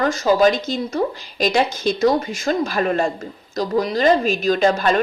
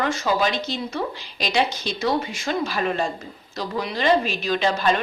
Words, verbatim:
সবারই কিন্তু এটা খেতেও ভীষণ ভালো লাগবে। তো বন্ধুরা, ভিডিওটা ভালো